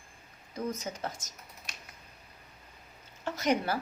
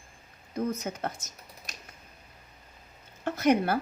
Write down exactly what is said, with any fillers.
toute cette partie. Après-demain,